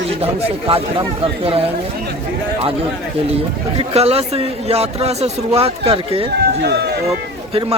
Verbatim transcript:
ढंग से कार्यक्रम करते रहेंगे आगे के लिए। कलश यात्रा से शुरुआत करके जी फिर